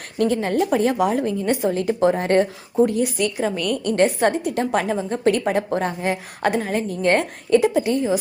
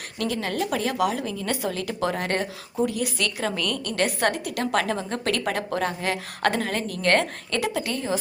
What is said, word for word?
நீங்கள் நல்லபடியாக வாழுவீங்கன்னு சொல்லிட்டு போகிறாரு. கூடிய சீக்கிரமே இந்த சதித்திட்டம் பண்ணவங்க பிடிபட போகிறாங்க. அதனால் நீங்கள் எதை பற்றி யோசி